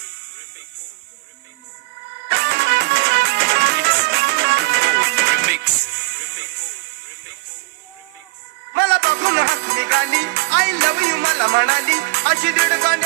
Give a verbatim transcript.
मला बघून हसली गाली, I love you मला म्हणाली, अशी दीड